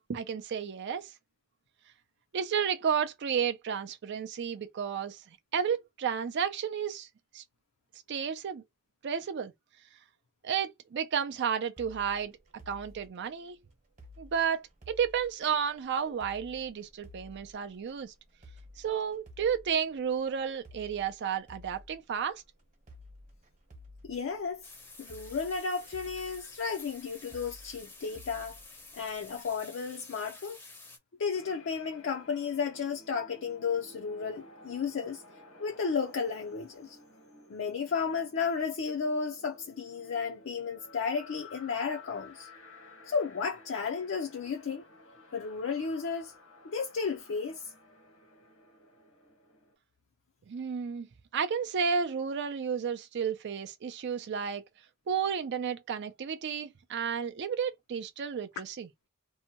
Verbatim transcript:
I can say yes. Digital records create transparency because every transaction is states traceable. It becomes harder to hide accounted money, but it depends on how widely digital payments are used. So, do you think rural areas are adapting fast? Yes, rural adoption is rising due to those cheap data and affordable smartphones. Digital payment companies are just targeting those rural users with the local languages. Many farmers now receive those subsidies and payments directly in their accounts. So, what challenges do you think rural users they still face? Hmm, I can say rural users still face issues like poor internet connectivity and limited digital literacy.